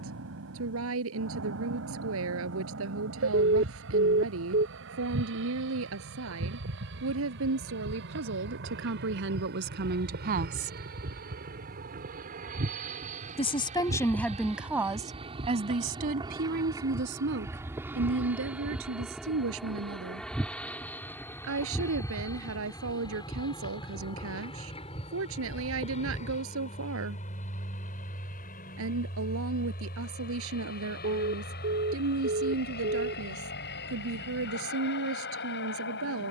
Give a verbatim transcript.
to ride into the rude square of which the Hotel Rough and Ready formed merely a side, would have been sorely puzzled to comprehend what was coming to pass. The suspension had been caused as they stood peering through the smoke in the endeavor to distinguish one another. I should have been had I followed your counsel, Cousin Cash. Fortunately, I did not go so far. And along with the oscillation of their arms, dimly seen through the darkness, could be heard the sonorous tones of a bell